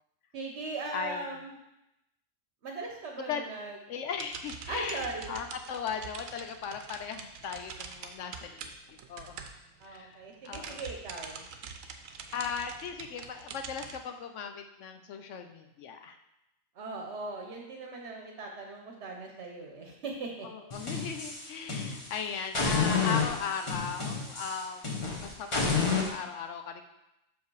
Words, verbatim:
Sige, Ay. um, madalas ka bang Magkat nag ayan. ay sorry. Nakakatawa naman talaga parang parehas tayo ng nasa isip, oo. Okey, sige, sige Oo. ikaw. Ah, si sige ma madalas ka bang gumamit ng social media? Oo, yun din naman ang itatanong ko sana sa'yo, eh. Oo. Ayan, ah, araw-araw, um, basta araw-araw ka rin